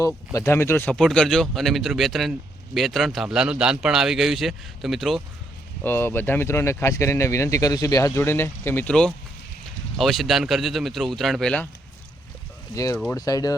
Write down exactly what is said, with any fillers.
બધા મિત્રો સપોર્ટ કરજો અને મિત્રો બે ત્રણ બે ત્રણ થાંભલાનું દાન પણ આવી ગયું છે. તો મિત્રો બધા મિત્રોને ખાસ કરીને વિનંતી કરું છું બે હાથ જોડીને કે મિત્રો અવશ્ય દાન કરજો. તો મિત્રો ઉત્તરાયણ પહેલાં જે રોડ સાઈડ